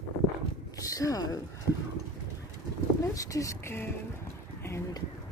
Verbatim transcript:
So let's just go and